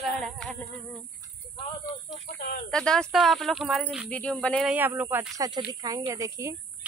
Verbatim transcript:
तो दोस्तों आप लोग हमारे वीडियो में बने रहिए, आप लोग को अच्छा अच्छा दिखाएंगे। देखिए